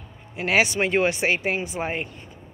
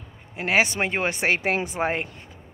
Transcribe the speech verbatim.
And that's when you will say things like,